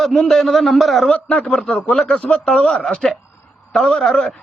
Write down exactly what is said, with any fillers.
ಮುಂದೆ ಏನದ ನಂಬರ್ ಅರವತ್ನಾಲ್ಕು ಬರ್ತದೆ ಕುಲಕಸಬ ತಳವಾರ್ ಅಷ್ಟೇ ತಳವಾರ್ ಅರವ